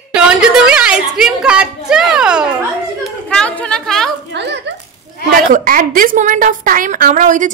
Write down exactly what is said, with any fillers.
টঞ্জু তুমি আইসক্রিম খাচ্ছ? খাওছ না? খাও। দেখো, at this moment of time আমরা ওই যে